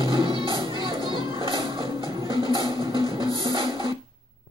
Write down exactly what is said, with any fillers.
(no speech)